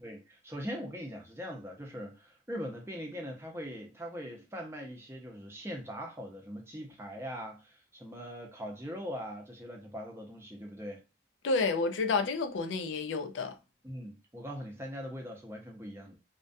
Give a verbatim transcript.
对，首先我跟你讲是这样子的，就是日本的便利店呢，它会它会贩卖一些就是现炸好的什么鸡排呀、什么烤鸡肉啊这些乱七八糟的东西，对不对？对，我知道这个国内也有的。嗯，我告诉你，三家的味道是完全不一样的。